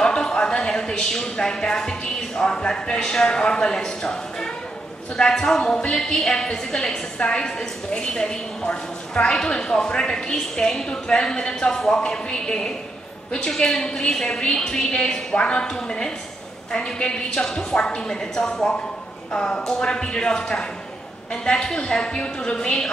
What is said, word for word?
lot of other health issues like diabetes or blood pressure or cholesterol. So that's how mobility and physical exercise is very, very important. Try to incorporate at least ten to twelve minutes of walk every day, which you can increase every three days, one or two minutes, and you can reach up to forty minutes of walk uh, over a period of time. And that will help you to remain